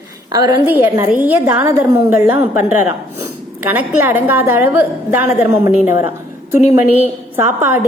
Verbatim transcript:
அவர் வந்து நிறைய தான தர்மங்கள்லாம் பண்றாராம், கணக்குல அடங்காத அளவு தான தர்மம் பண்ணினவராம். துணிமணி, சாப்பாடு,